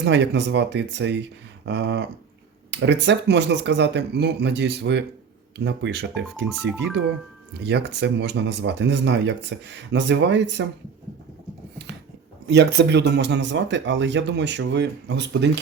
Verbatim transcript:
знаю, як назвати цей а, рецепт, можна сказати. Ну, надіюсь, ви напишете в кінці відео, як це можна назвати. Не знаю, як це називається, як це блюдо можна назвати, але я думаю, що ви, господинки,